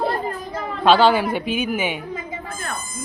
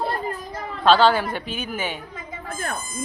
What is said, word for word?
바다 냄새 비린내.